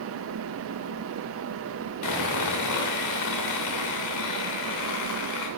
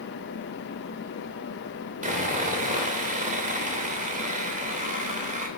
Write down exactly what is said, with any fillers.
(no speech)